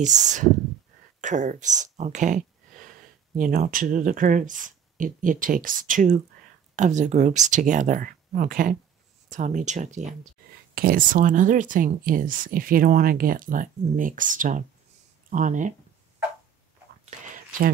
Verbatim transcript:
these curves, okay? You know, to do the curves, it, it takes two of the groups together, okay? So I'll meet you at the end. Okay, so another thing is, if you don't want to get like mixed up on it,